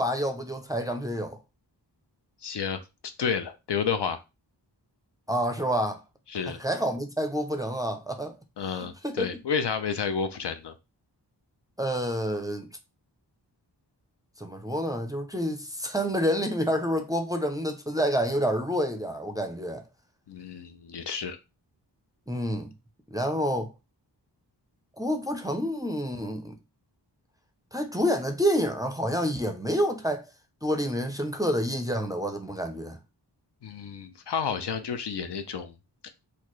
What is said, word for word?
八要不就猜张学友。行，对了，刘德华。啊，是吧？是的。还好没猜郭富城啊。嗯，对，为啥没猜郭富城呢？呃，怎么说呢？就是这三个人里面，是不是郭富城的存在感有点弱一点儿我感觉。嗯，也是。嗯，然后郭富城他主演的电影儿好像也没有太多令人深刻的印象的，我怎么感觉？嗯，他好像就是演那种